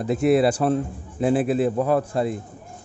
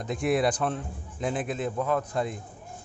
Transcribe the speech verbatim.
देखिए राशन लेने के लिए बहुत सारी